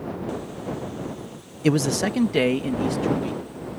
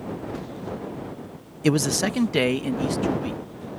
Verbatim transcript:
It was the second day in Easter week.